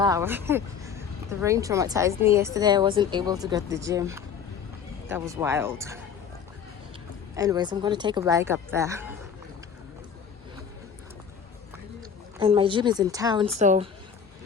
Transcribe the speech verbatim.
Wow, the rain traumatized me yesterday. I wasn't able to get to the gym. That was wild. Anyways, I'm going to take a bike up there. And my gym is in town, so